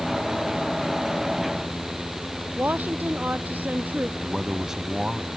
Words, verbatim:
Washington Artisan Prison. The weather was warm.